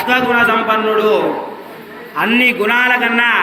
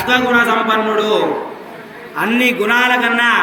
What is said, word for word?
గుణ సంపన్నుడు, అన్ని గుణాల కన్నా